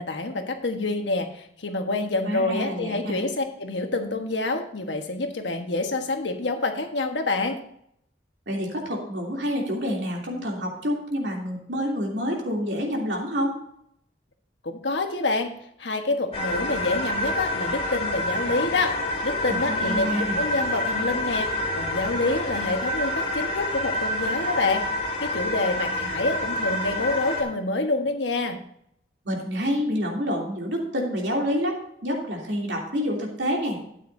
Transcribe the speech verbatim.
tản và cách tư duy nè. Khi mà quen dần rồi á, À, thì vậy hãy chuyển hả? sang tìm hiểu từng tôn giáo, như vậy sẽ giúp cho bạn dễ so sánh điểm giống và khác nhau đó bạn. Vậy thì có thuật ngữ hay là chủ đề nào trong thần học chung nhưng mà người mới người mới thường dễ nhầm lẫn không? Cũng có chứ bạn, hai cái thuật ngữ mà dễ nhầm nhất á, là đức tin và giáo lý đó. Đức tin À, á, thì vậy là niềm hả? tin nhân vào thần linh nè, còn giáo lý là hệ thống nguyên tắc chính thức của một tôn giáo đó bạn. Cái chủ đề mặc khải á, cũng thường gây bối rối cho người mới luôn đó nha. Mình hay bị lẫn lộn giữa đức tin và giáo lý lắm, nhất là khi đọc ví dụ thực tế nè.